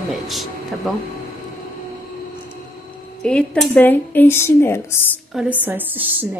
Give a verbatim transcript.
Mede, tá bom? E também em chinelos. Olha só esses chinelos.